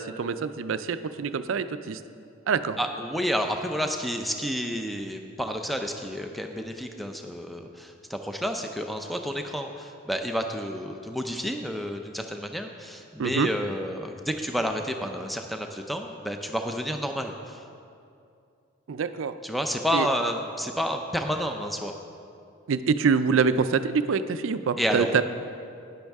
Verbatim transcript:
Si ton médecin te dit: «Bah, si elle continue comme ça, elle est autiste». Ah d'accord. Ah oui, alors après voilà, ce qui est ce qui est paradoxal et ce qui est quand même bénéfique dans ce cette approche-là, c'est qu'en soi, ton écran, bah, il va te te modifier, heu, d'une certaine manière, Mmh mais mh. heu, dès que tu vas l'arrêter pendant un certain laps de temps, bah, tu vas redevenir normal. D'accord Tu vois? C'est et pas, heu, c'est pas permanent en soi et et tu vous l'avez constaté du coup avec ta fille ou pas? Et Tu as alors tu as